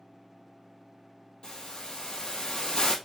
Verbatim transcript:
(no speech)